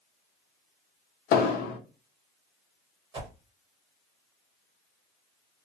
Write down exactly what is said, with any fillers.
(no speech)